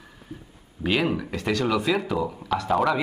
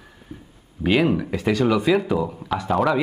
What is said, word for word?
Bien, estáis en lo cierto. Hasta ahora bien.